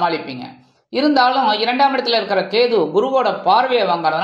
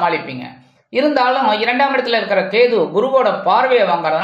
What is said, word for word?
சமாளிப்பீங்க. இருந்தாலும் இரண்டாம் இடத்துல இருக்கிற கேது குருவோட பார்வையை வாங்குறதுனால